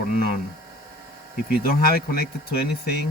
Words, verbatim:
or none. If you don't have it connected to anything,